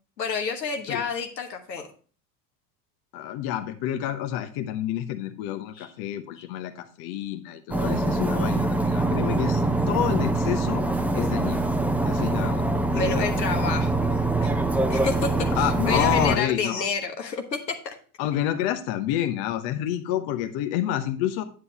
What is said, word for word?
Bueno, yo soy ya Pero, adicta al café. ah, ya, pues, pero el café, o sea, es que también tienes que tener cuidado con el café por el tema de la cafeína y todo eso, es una vaina también. ¿No? Créeme que es, todo en exceso es dañino, así nada más. Menos el trabajo. Ah, Menos no, generar ey, no. dinero. Aunque no creas también, ah, o sea, es rico porque tú, es más, incluso